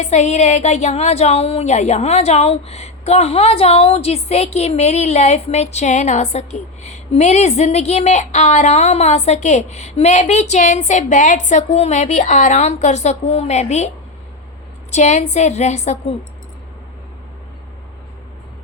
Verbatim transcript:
सही रहेगा, यहाँ जाऊँ या यहाँ जाऊँ, कहाँ जाऊँ जिससे कि मेरी लाइफ में चैन आ सके, मेरी ज़िंदगी में आराम आ सके, मैं भी चैन से बैठ सकूँ, मैं भी आराम कर सकूँ, मैं भी चैन से रह सकूँ।